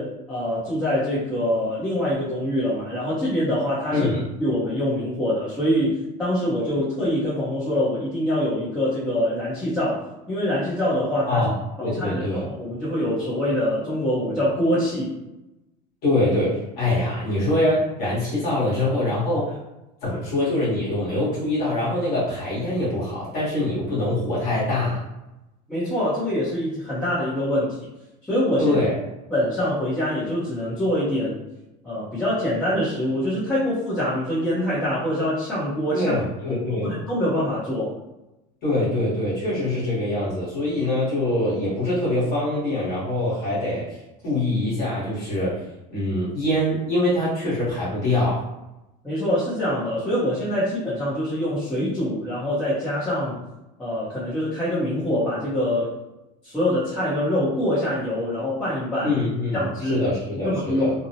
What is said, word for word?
呃住在这个另外一个公寓了嘛，然后这边的话它是嗯允许我们用明火的，所以当时我就特意跟房东说了，我一定要有一个这个燃气灶，因为燃气灶的话，它啊，炒对对对。菜的时候我们就会有所谓的中国我们叫锅气。对对，哎呀，你说燃气灶了之后，然后怎么说？就是你有没有注意到，然后那个排烟也不好，但是你又不能火太大。没错，这个也是一很大的一个问题，所以我现在基对，本上回家也就只能做一点呃比较简单的食物，就是太过复杂，比如说烟太大，或者是要炝锅炝对对对都没有办法做。对对对，确实是这个样子。所以呢，就也不是特别方便，然后还得注意一下，就是嗯烟，因为它确实排不掉。没错，是这样的，所以我现在基本上就是用水煮，然后再加上呃，可能就是开个明火，把这个所有的菜跟肉过一下油，然后拌一拌，嗯嗯，酱汁是的，是的，就好是的。用。